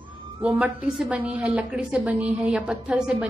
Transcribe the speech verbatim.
वो मिट्टी से बनी है, लकड़ी से बनी है या पत्थर से बनी